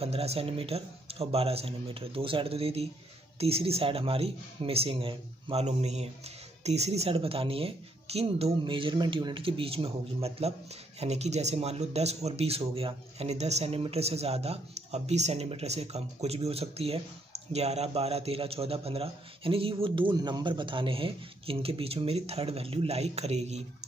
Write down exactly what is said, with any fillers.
पंद्रह सेंटीमीटर और बारह सेंटीमीटर, दो साइड तो दे दी। तीसरी साइड हमारी मिसिंग है, मालूम नहीं है। तीसरी साइड बतानी है किन दो मेजरमेंट यूनिट के बीच में होगी, मतलब यानी कि जैसे मान लो दस और बीस हो गया, यानी दस सेंटीमीटर से ज़्यादा और बीस सेंटीमीटर से कम, कुछ भी हो सकती है, ग्यारह, बारह, तेरह, चौदह, पंद्रह, यानी कि वो दो नंबर बताने हैं जिनके बीच में मेरी थर्ड वैल्यू लाई करेगी।